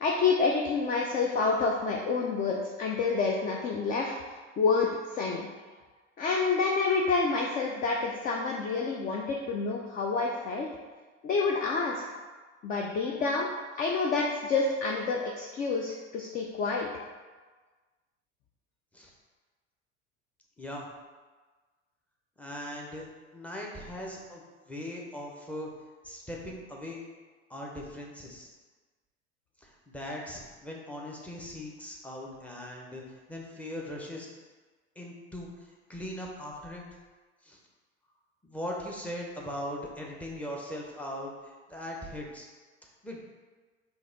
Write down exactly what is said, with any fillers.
I keep editing myself out of my own words until there's nothing left worth sending. And then I will tell myself that if someone really wanted to know how I felt, they would ask. But deep down, I know that's just another excuse to stay quiet. Yeah, and night has a way of uh, stepping away our differences. That's when honesty seeks out and then fear rushes in to clean up after it. What you said about editing yourself out, that hits. We